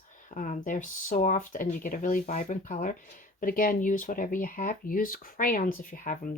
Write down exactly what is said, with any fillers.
Um, they're soft and you get a really vibrant color. But again, use whatever you have. Use crayons if you have them.